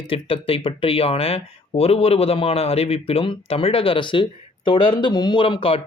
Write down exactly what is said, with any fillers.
திட்டத்தை பற்றியான ஒரு ஒரு விதமான அறிவிப்பிலும் தமிழக அரசு தொடர்ந்து மும்முரம் காட்டி